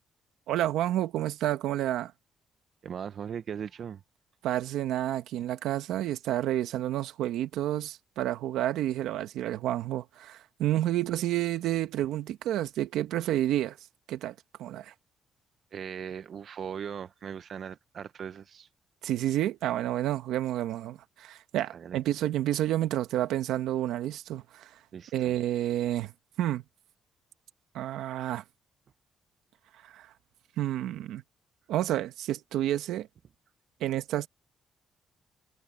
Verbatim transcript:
Hola Juanjo, ¿cómo está? ¿Cómo le va? ¿Qué más, Jorge? ¿Qué has hecho? Parce, nada, aquí en la casa y estaba revisando unos jueguitos para jugar y dije, le voy a decir al Juanjo, un jueguito así de, de preguntitas, ¿de qué preferirías? ¿Qué tal? ¿Cómo la ve? Eh, uf, obvio, me gustan har- harto esos. Sí, sí, sí. Ah, bueno, bueno, juguemos, juguemos, juguemos. Ya, Hágale. empiezo yo, empiezo yo mientras usted va pensando una, ¿listo? Listo. Eh, hmm, ah, hmm. Vamos a ver, si estuviese en estas